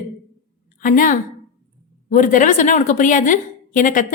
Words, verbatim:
அண்ணா, ஒரு தடவை சொன்னா உனக்கு புரியாது? என்ன கத்த